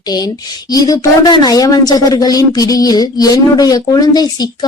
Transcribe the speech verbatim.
இது போன்ற நயவஞ்சகர்களின் பிடியில் என்னுடைய குழந்தை சிக்க